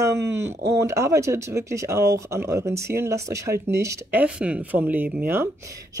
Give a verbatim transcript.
ähm, und arbeitet wirklich auch an euren Zielen. Lasst euch halt nicht äffen vom Leben, ja. Ich